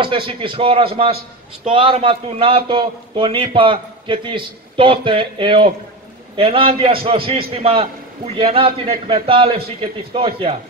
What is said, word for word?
θέση της χώρας μας στο άρμα του ΝΑΤΟ, των ΗΠΑ και της τότε ΕΟΚ, ενάντια στο σύστημα που γεννά την εκμετάλλευση και τη φτώχεια.